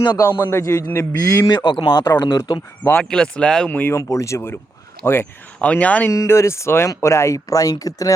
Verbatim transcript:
ഒക്കെ ആകുമ്പോൾ എന്താ വെച്ച് കഴിഞ്ഞാൽ ബീം ഒക്കെ മാത്രം അവിടെ നിർത്തും, ബാക്കിയുള്ള സ്ലാബ് മുഴുവൻ പൊളിച്ച് പോരും. ഓക്കെ, അപ്പോൾ ഞാൻ എൻ്റെ ഒരു സ്വയം ഒരു അഭിപ്രായം എനിക്ക് ഇത്ര